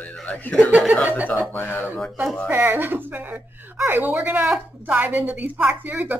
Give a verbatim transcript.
I can't remember off the top of my head, I'm not gonna lie. That's fair, that's fair. All right, well, we're gonna dive into these packs here. We've got